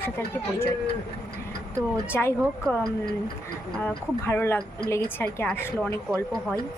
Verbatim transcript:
সাথে আর কি পরিচয়। তো যাই হোক, খুব ভালো লাগ লেগেছে আর কি, আসলো, অনেক গল্প হয়।